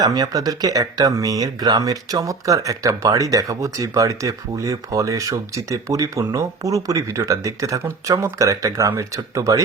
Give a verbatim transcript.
আমি আপনাদেরকে একটা মেয়ের গ্রামের চমৎকার একটা বাড়ি দেখাবো, যে বাড়িতে ফুলে ফলে সবজিতে পরিপূর্ণ। পুরোপুরি ভিডিওটা দেখতে থাকুন। চমৎকার একটা গ্রামের ছোট্ট বাড়ি।